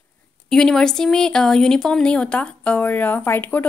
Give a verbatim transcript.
university में uniform नहीं होता और वाइट कोट